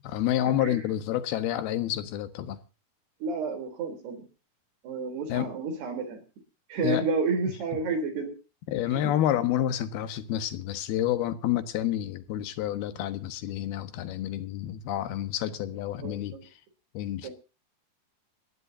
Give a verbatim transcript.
آه، مي عمر انت ما بتتفرجش عليها على اي مسلسلات طبعا؟ لا لا خالص والله. أنا مش ه- هي مش هعملها. هي لو ايه مش هعمل حاجه زي كده. هي مي عمر عموما بس ما بتعرفش تمثل، بس هو بقى محمد سامي كل شويه يقول لها تعالي مثلي هنا وتعالي اعملي المسلسل ده واعملي اه. اللي.